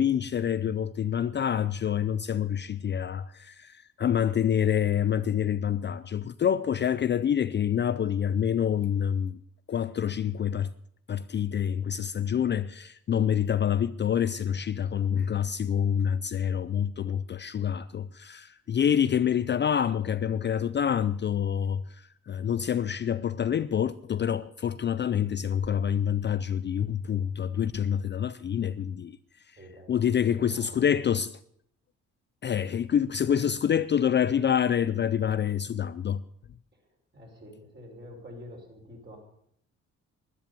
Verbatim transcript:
vincere due volte in vantaggio e non siamo riusciti a, a mantenere, a mantenere il vantaggio. Purtroppo c'è anche da dire che il Napoli almeno in quattro cinque partite partite in questa stagione non meritava la vittoria e se n'è uscita con un classico uno a zero molto molto asciugato. Ieri che meritavamo, che abbiamo creato tanto, eh, non siamo riusciti a portarla in porto, però fortunatamente siamo ancora in vantaggio di un punto a due giornate dalla fine, quindi vuol dire che questo scudetto eh, questo scudetto dovrà arrivare, dovrà arrivare sudando.